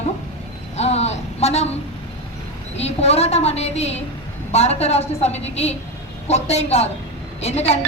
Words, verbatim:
మనం ఈ పోరాటం అనేది భారత రాష్ట్ర సమితికి కొత్త ఏం కాదు. ఎందుకంటే